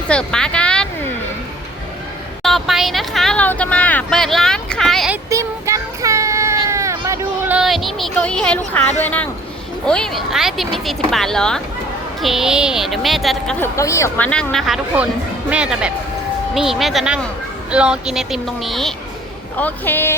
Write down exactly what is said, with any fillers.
เสิร์ฟปลากันต่อไปนะคะเราจะมาเปิดร้านขายไอติมกันค่ะมาดูเลยนี่มีเก้าอี้ให้ลูกค้าด้วยนั่งอุ้ยร้านไอติมมีสี่สิบบาทเหรอโอเคเดี๋ยวแม่จะกระเถิบเก้าอี้ออกมานั่งนะคะทุกคนแม่จะแบบนี่แม่จะนั่งรอกินไอติมตรงนี้โอเค